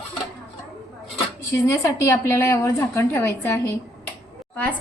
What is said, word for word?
शिजण्यासाठी आपल्याला यावर झाकण ठेवायचं आहे. पाच